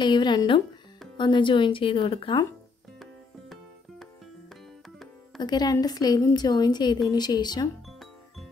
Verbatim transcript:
Sleeve രണ്ടും ഒന്ന് join ചെയ്ത് കൊടുക്കാം. ഓക്കെ, രണ്ട് സ്ലീവും ജോയിൻ ചെയ്തതിന് ശേഷം